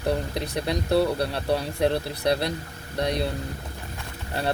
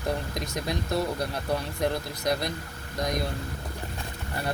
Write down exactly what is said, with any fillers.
Itong three seven two ug ang ato ang zero three seven dayon